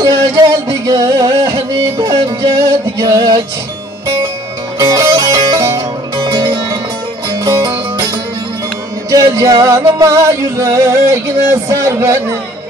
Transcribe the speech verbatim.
Geldi Hanidem geldi geç. Gel yanıma yüreğine sar beni.